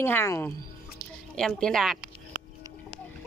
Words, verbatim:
Hằng, em Tiến Đạt.